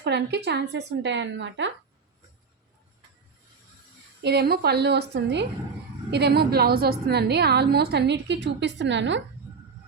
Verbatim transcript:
చేసుకోవడానికి ఛాన్సెస్ ఉంటాయన్నమాట. ఇదేమో పళ్ళు వస్తుంది, ఇదేమో బ్లౌజ్ వస్తుందండి. ఆల్మోస్ట్ అన్నిటికీ చూపిస్తున్నాను.